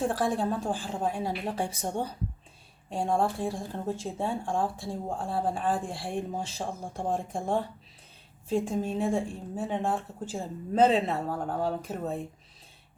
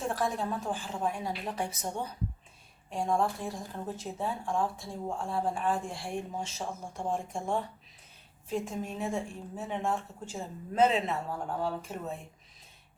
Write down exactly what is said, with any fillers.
sida qaaliga maanta waxaan rabaa inaan ila qaybsado een alaabta yar halkan uga jeedaan alaabtani waa alaaban caadi ahayn ma sha Allah tabaaraka Allah fitamiinada iyo mineralka ku jira mineral ma la dhaawaan kari waaye